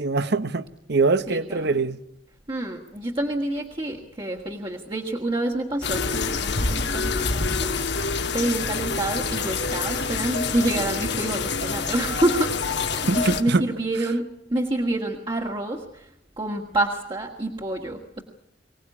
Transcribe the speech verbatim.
Sí, ma. ¿Y vos qué Sí, yo. preferís? Hmm, yo también diría que, que frijoles. De hecho, una vez me pasó que pedí un calentado y yo estaba esperando que llegaran mis frijoles con arroz. Me sirvieron, me sirvieron arroz con pasta y pollo.